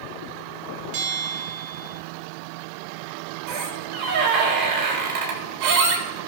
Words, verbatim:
(no speech)